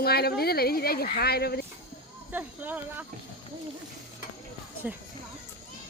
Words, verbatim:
Ngoài đâu đi lấy đi đây chỉ hai đâu đi.